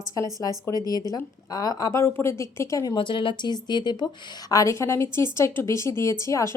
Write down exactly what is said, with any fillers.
মাঝখানে স্লাইস করে দিয়ে দিলাম। আবার উপরের দিক থেকে আমি মজারেলা চিজ দিয়ে দেব। আর এখানে আমি চিজটা একটু বেশি দিয়েছি। আসলে